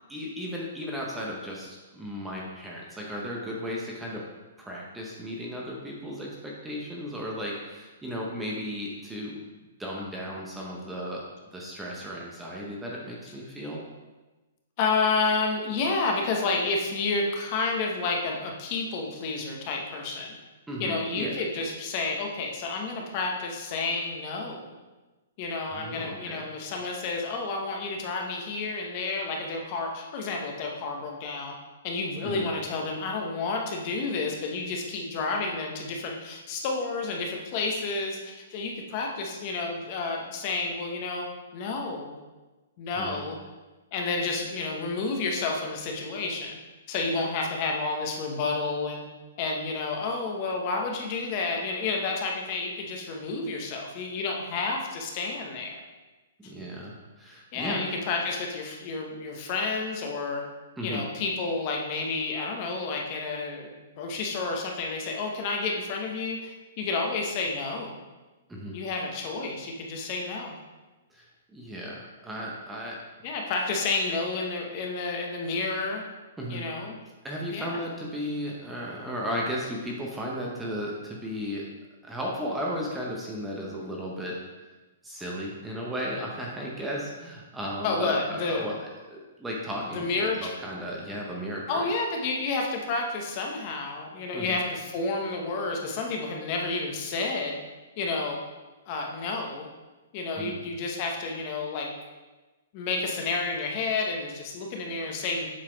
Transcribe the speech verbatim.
E even even outside of just my parents, like, are there good ways to kind of practice meeting other people's expectations or, like, you know, maybe to dumb down some of the the stress or anxiety that it makes me feel? Um, yeah, because like if you're kind of like a, a people pleaser type person, you know, Mhm, you yeah. could just say, okay, so I'm going to practice saying no. You know, I'm Oh, gonna, you okay. know, if someone says, "Oh, I want you to drive me here and there," like if their car, for example, if their car broke down and you really want to Mhm. tell them, "I don't want to do this," but you just keep driving them to different stores and different places, so you could practice, you know, uh, saying, "Well, you know, no, no," Mm. and then just, you know, remove yourself from the situation, so you won't have to have all this rebuttal and and you know, oh well, why would you do that? You know, you know that type of thing. You could just remove yourself. You you don't have to stand there. Yeah. Yeah, Yeah. you can practice with your f- your your friends or you Mhm. know people like maybe I don't know like at a grocery store or something. They say, "Oh, can I get in front of you?" You could always say no. Mhm. You have a choice. You could just say no. Yeah. I I Yeah, practice saying no in the in the in the mirror. You Mhm. know. Have you found Yeah. that to be, uh, or I guess do people find that to to be helpful? I've always kind of seen that as a little bit silly in a way, I guess. Um, Oh, uh, what uh, the what, uh, like the talking to mirror? myself, kinda, yeah, the mirror Oh trick. yeah, but you you have to practice somehow. You know, you Mhm. have to form the words because some people have never even said, you know, uh, no. You know, you Mhm. you just have to, you know, like make a scenario in your head and then just look in the mirror and say